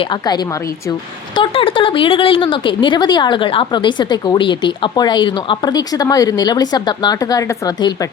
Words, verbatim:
അക്കാര്യം അറിയിച്ചു. തൊട്ടടുത്തുള്ള വീടുകളിൽ നിന്നൊക്കെ നിരവധി ആളുകൾ ആ പ്രദേശത്തേക്ക് ഓടിയെത്തി. അപ്പോഴായിരുന്നു അപ്രതീക്ഷിതമായ ഒരു നിലവിളി ശബ്ദം നാട്ടുകാരുടെ ശ്രദ്ധയിൽപ്പെട്ടത്.